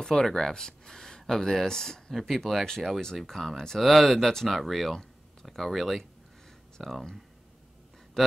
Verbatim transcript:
photographs of this. There are people that actually always leave comments. So uh, that's not real. It's like, oh really? So